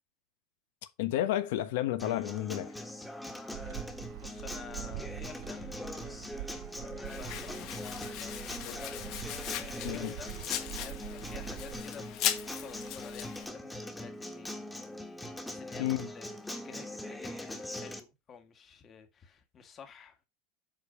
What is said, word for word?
انت ايه رايك في الافلام اللي طالعه اليومين دول؟ بص انا في افلام بحبها الصراحه، يعني كل افلام فاهم، فيها حاجات كده بفكر اتفرج عليها من زمان من ثلاث سنين. بحس ان هي مم. بت- بتوجهك لاتجاه حلو او مش مش صح.